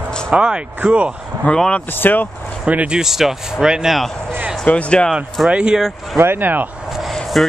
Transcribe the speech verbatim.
Alright, cool. We're going up this hill. We're gonna do stuff right now. Goes down right here, right now. We're